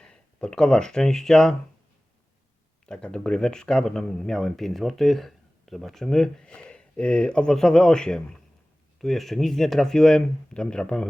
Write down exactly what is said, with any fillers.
Podkowa szczęścia. Taka dogryweczka, bo tam miałem pięć złotych. Zobaczymy. Yy, owocowe osiem. Tu jeszcze nic nie trafiłem. Tam trafiłem